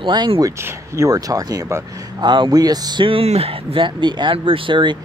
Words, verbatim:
language you are talking about. Uh, we assume that the adversary